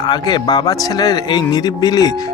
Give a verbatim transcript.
আগে বাবা ছেলের এই নিরিবিলি